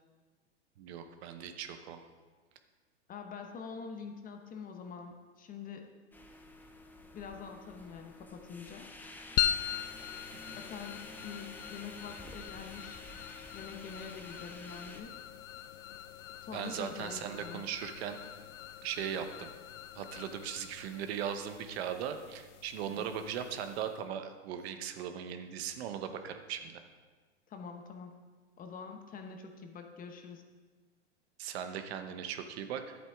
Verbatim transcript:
Yok bende hiç yok o. Aa, ben sana onun linkini atayım o zaman. Şimdi birazdan atarım yani kapatınca. Zaten yemek vakti gelmiş. Yemek yemeye de gidelim ben de. Ben zaten seninle konuşurken şey yaptım. Hatırladığım çizgi filmleri yazdım bir kağıda. Şimdi onlara bakacağım. Sen daha ama bu Wings Club'ın yeni dizisine ona da bakarım şimdi. Tamam tamam. O zaman kendine çok iyi bak. Görüşürüz. Sen de kendine çok iyi bak.